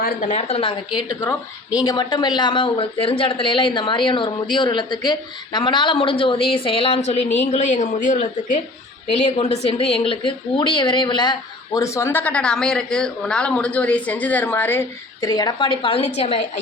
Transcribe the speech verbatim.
இந்த நேரத்தில் நாங்கள் கேட்டுக்கிறோம். நீங்கள் மட்டும் இல்லாமல் உங்களுக்கு தெரிஞ்ச இடத்துலலாம் இந்த மாதிரியான ஒரு முதியோர் இல்லத்துக்கு நம்மளால் முடிஞ்ச உதவி செய்யலான்னு சொல்லி நீங்களும் எங்கள் முதியோர் இல்லத்துக்கு வெளியே கொண்டு சென்று எங்களுக்கு கூடிய விரைவில் ஒரு சொந்த கட்டடம் அமையறதுக்கு உங்களால் முடிஞ்ச உதவி செஞ்சு தருமாறு திரு எடப்பாடி பழனிசாமி